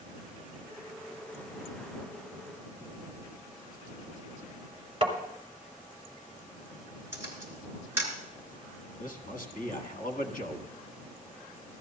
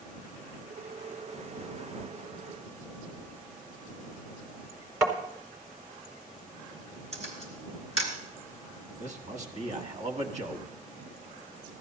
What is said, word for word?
This must be a hell of a joke.